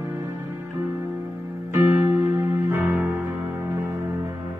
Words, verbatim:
(no speech)